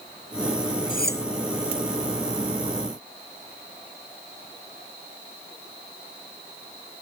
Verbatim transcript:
(no speech)